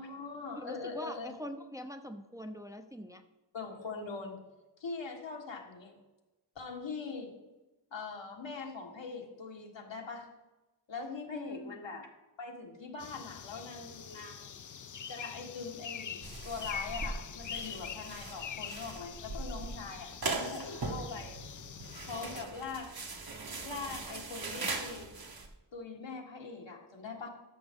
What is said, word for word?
รู้สึกว่าไอ้คนพวกนี้มันสมควรโดนแล้วสิ่งเนี้ยสมควรโดนพี่ชอบฉากนี้ตอนที่เอ่อแม่ของพระเอกตุยจำได้ปะแล้วที่พระเอกมันแบบไปถึงที่บ้านอะแล้วนางนางจะไอ้จุนไอ้ตัวร้ายอะมันจะอยู่กับทนายสองคนนอกไหมแล้วก็น้องชายอะเข้าไปเขาแบบลากลากไอ้คนที่ตุยแม่พระเอกอะจำได้ปะ